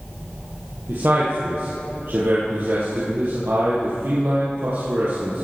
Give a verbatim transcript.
Besides this, Javert possessed in his eye the feline phosphorescence